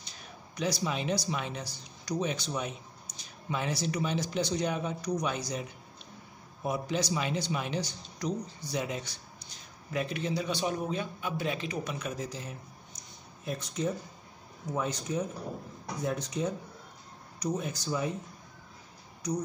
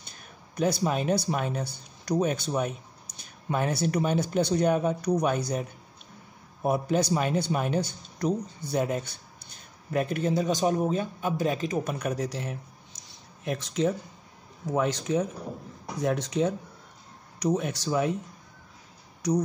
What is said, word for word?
Plus minus minus two x Y, minus into minus plus हो जाएगा to Y Z, और plus minus minus two Z x. Bracket के अंदर का solve हो गया। अब ब्रैकेट ओपन कर देते हैं, x square Y square Z square to x Y